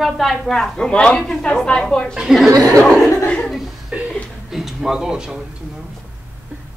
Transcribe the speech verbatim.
Rub thy brow. No, Mom. And you confess no, thy fortune. No. My Lord, shall I get to now?